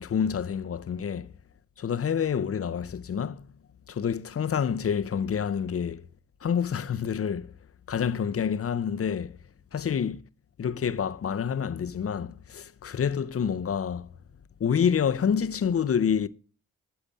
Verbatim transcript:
좋은 자세인 것 같은 게, 저도 해외에 오래 나와 있었지만 저도 항상 제일 경계하는 게 한국 사람들을 가장 경계하긴 하는데, 사실 이렇게 막 말을 하면 안 되지만 그래도 좀 뭔가 오히려 현지 친구들이